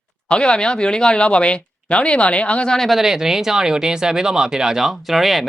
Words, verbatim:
ဟုတ်ကဲ့ပါဗျာဗီဒီယိုလေးကတော့လောက်ပါပဲနောက်နေ့မှာလည်းအားကစားနဲ့ပတ်သက်တဲ့သတင်းအကြောင်းတွေကိုတင်ဆက်ပေးသွားမှာဖြစ်တာကြောင့်ကျွန်တော်တို့ရဲ့